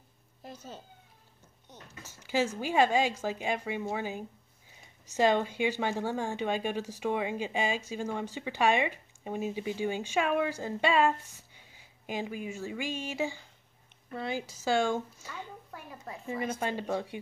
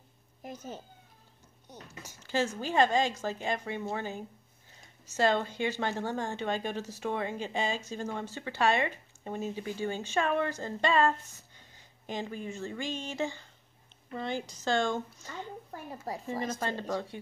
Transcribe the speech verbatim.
I can't eat. Because we have eggs like every morning. So here's my dilemma. Do I go to the store and get eggs even though I'm super tired? And we need to be doing showers and baths. And we usually read. Right? So I will find a book. You're going to find a book. You